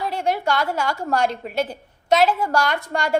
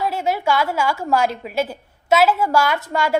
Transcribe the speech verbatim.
காதலாக மாறியுள்ளது. கடந்த மார்ச் மாதம்